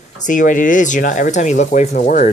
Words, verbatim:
See what it is? You're not, every time you look away from the word,